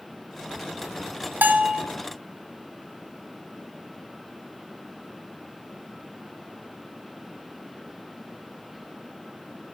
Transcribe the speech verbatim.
(no speech)